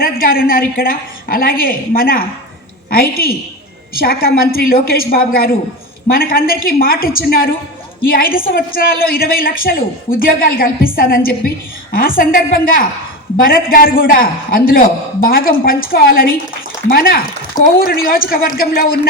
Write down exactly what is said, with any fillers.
భరత్ గారు ఉన్నారు ఇక్కడ. అలాగే మన ఐటీ శాఖ మంత్రి లోకేష్ బాబు గారు మనకందరికీ మాట ఇచ్చున్నారు. ఈ ఐదు సంవత్సరాల్లో ఇరవై లక్షలు ఉద్యోగాలు కల్పిస్తానని చెప్పి, ఆ సందర్భంగా భరత్ గారు కూడా అందులో భాగం పంచుకోవాలని మన కోవూరు నియోజకవర్గంలో ఉన్న